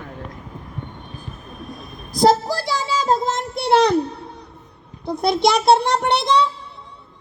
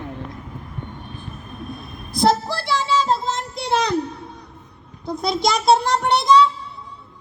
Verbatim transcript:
सबको जाना है भगवान के धाम, तो फिर क्या करना पड़ेगा?